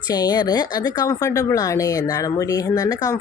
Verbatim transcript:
Chair അത് comfortable ആണ് എന്നാണ്. മുരീഹ് എന്ന് പറഞ്ഞാൽ